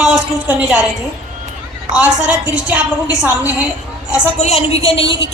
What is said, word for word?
आवाज करने जा रहे थे और सारा दृश्य आप लोगों के सामने है। ऐसा कोई अनभिज्ञ नहीं है कि